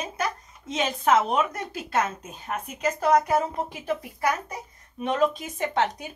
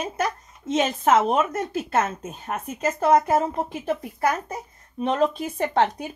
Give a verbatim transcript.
y el sabor del picante. Así que esto va a quedar un poquito picante. No lo quise partir